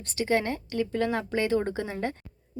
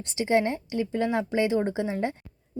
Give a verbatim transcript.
Lipstick തന്നെ ലിപ്പിലൊന്ന് apply ചെയ്ത് കൊടുക്കുന്നുണ്ട്.